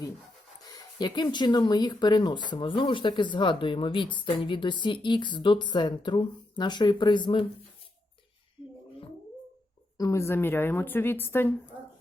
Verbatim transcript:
Яким чином ми їх переносимо? Знову ж таки згадуємо відстань від осі Х до центру нашої призми. Ми заміряємо цю відстань.